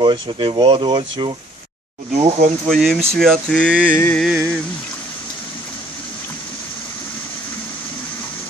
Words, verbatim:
що ти воду оцю Духом Твоїм святим.